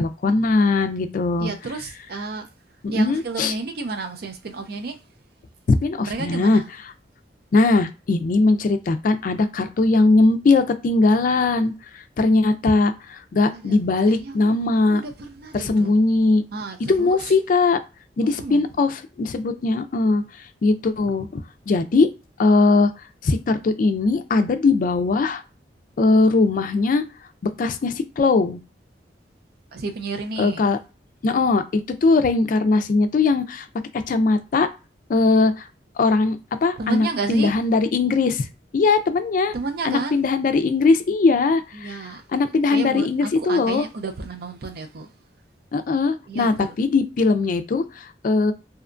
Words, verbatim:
teleponan gitu. Iya, terus uh, mm-hmm. yang filmnya ini gimana? Maksudnya spin-off-nya ini? Spin-off-nya gimana? Nah, ini menceritakan ada kartu yang nyempil ketinggalan. Ternyata gak dibalik nama, tersembunyi. Ah, itu movie, Kak. Jadi spin-off disebutnya uh, gitu. Jadi uh, si kartu ini ada di bawah uh, rumahnya bekasnya si Chloe. Si penyihir ini. Uh, kal- nah, oh, itu tuh reinkarnasinya tuh yang pakai kacamata uh, orang apa temennya anak pindahan sih? Dari Inggris. Iya, temannya. Temennya anak kan? pindahan dari Inggris, iya. Ya. Anak pindahan Kayak dari Inggris aku, itu loh. Kayaknya udah pernah nonton ya, Bu. Uh-uh. Ya, nah, aku. Tapi di filmnya itu uh,